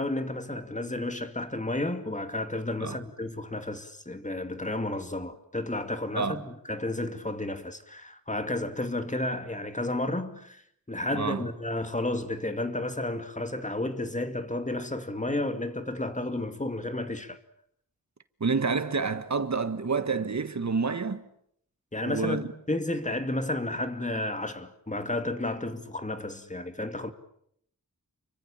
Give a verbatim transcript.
حاول ان انت مثلا تنزل وشك تحت الميه، وبعد كده تفضل اه مثلا تنفخ نفس ب- بطريقه منظمه، تطلع تاخد نفس اه وبعد كده تنزل تفضي نفس، وهكذا تفضل كده يعني كذا مره، لحد اه ما خلاص بتبقى انت مثلا خلاص اتعودت ازاي انت تودي نفسك في الميه، وان انت تطلع تاخده من فوق من غير ما تشرب. واللي انت عرفت هتقضي قد- وقت قد ايه في الميه؟ يعني و مثلا تنزل تعد مثلا لحد عشرة، وبعد كده تطلع تنفخ نفس يعني، فانت خد.